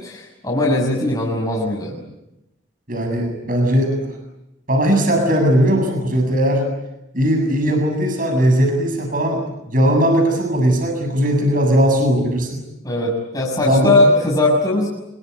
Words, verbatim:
Ama lezzeti inanılmaz güzel. Yani bence bana hiç sert gelmedi biliyor musun kuzu eti? Eğer iyi iyi yapıldıysa, lezzetliyse falan, yağından da kısılmadıysa, ki kuzu eti biraz yağsız olur bilirsin. Evet. Ya saçta Ben kızarttığımız